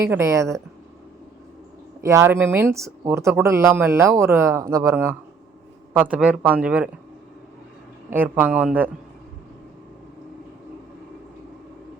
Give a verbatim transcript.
கிடையாது. யாருமே மீன்ஸ் ஒருத்தர் கூட இல்லாமல் இல்லை, ஒரு இந்த பாருங்கள் பத்து பேர் பதினஞ்சு பேர் இருப்பாங்க வந்து.